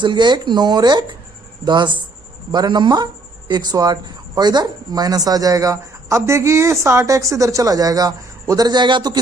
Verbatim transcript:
एक नौ और एक दस, बारह नम्मा एक सौ आठ और इधर माइनस आ जाएगा। अब देखिए ये साठ एक्स इधर चला जाएगा, उधर जाएगा तो